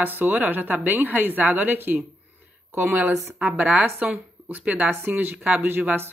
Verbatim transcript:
vassoura, ó, já tá bem enraizado, olha aqui. Como elas abraçam os pedacinhos de cabos de vassoura.